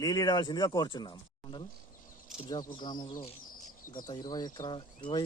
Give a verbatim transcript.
లీలీడవలసిందిగా కోరుచున్నాము. మండలం కుర్జాపూర్ గ్రామంలో గత ఇరవై ఎకరా ఇరవై